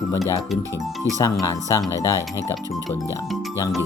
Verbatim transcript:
ภูมิปัญญาพื้นถิ่นที่สร้างงานสร้างรายได้ให้กับชุมชนอย่างยั่งยืน